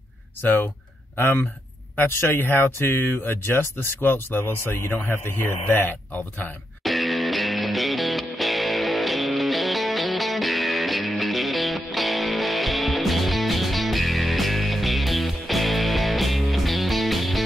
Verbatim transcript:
So um, I'm about to show you how to adjust the squelch level so you don't have to hear that all the time.